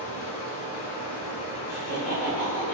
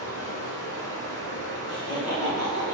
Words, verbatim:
(no speech)